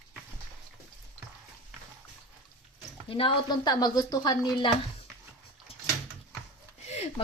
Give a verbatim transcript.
Hinaot nung ta magustuhan nila.